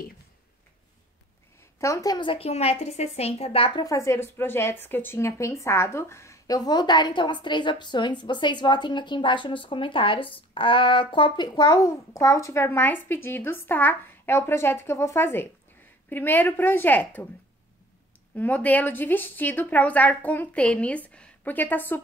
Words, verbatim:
Então, temos aqui um metro e sessenta, dá pra fazer os projetos que eu tinha pensado. Eu vou dar, então, as três opções. Vocês votem aqui embaixo nos comentários. Uh, qual, qual, qual tiver mais pedidos, tá? É o projeto que eu vou fazer. Primeiro projeto. Um modelo de vestido pra usar com tênis, porque tá super